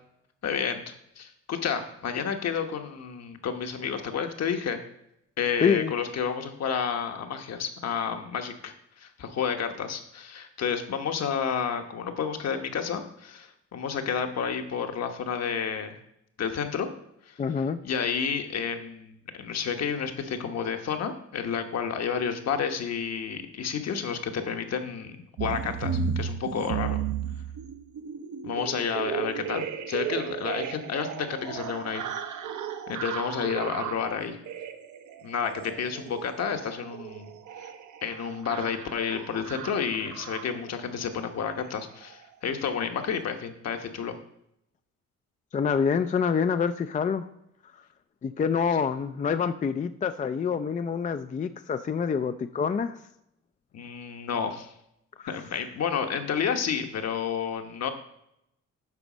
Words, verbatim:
Muy bien. Escucha, mañana quedo con, con mis amigos. ¿Te acuerdas que te dije? Eh, Sí, con los que vamos a jugar a, a magias, a Magic, al juego de cartas. Entonces, vamos a, como no podemos quedar en mi casa, vamos a quedar por ahí por la zona de, del centro. ujú, Y ahí en, en- se ve que hay una especie como de zona en la cual hay varios bares y, y sitios en los que te permiten jugar a cartas, que es un poco raro. Vamos a ir a ver, a ver qué tal. Se ve que la- hay gente, hay bastante gente que se reúne ahí. Entonces vamos a ir a, a probar ahí. Nada, que te pides un bocata, estás en un, en un bar de ahí por el, por el centro y se ve que mucha gente se pone a jugar a cartas. He visto alguna imagen y parece, parece chulo. suena bien, suena bien, a ver si jalo. ¿Y que no, no hay vampiritas ahí o mínimo unas geeks así medio goticonas? Mm, No. Me- Bueno, en realidad sí, pero no.